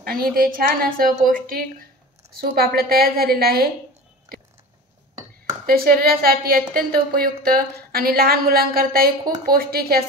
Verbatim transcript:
आणि ते छान असं पौष्टिक सूप आपलं तयार झालेलं आहे। ते शरीरासाठी अत्यंत उपयुक्त आणि लहान मुलांकरताही खूप पौष्टिक